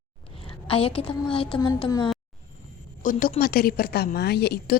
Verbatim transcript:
Ayo kita mulai teman-teman. Untuk materi pertama yaitu